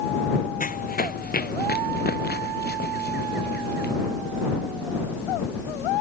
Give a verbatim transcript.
(no speech)